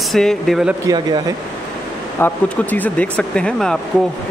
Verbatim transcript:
से डेवलप किया गया है। आप कुछ कुछ चीज़ें देख सकते हैं, मैं आपको